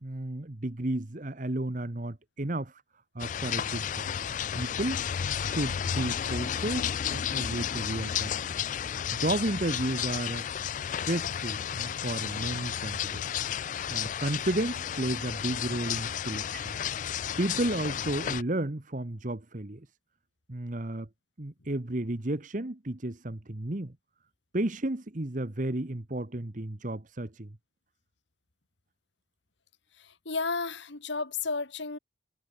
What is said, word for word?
mm, degrees uh, alone are not enough uh, for a system. People should see courses uh, with real benefits. Job interviews are stressful for many candidates. Uh, confidence plays a big role in selection. People also learn from job failures. Mm, uh, every rejection teaches something new. Patience is a very important in job searching. Yeah, job searching.